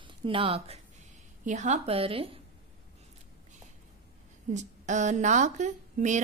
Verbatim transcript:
नाक, यहाँ पर नाक मेरा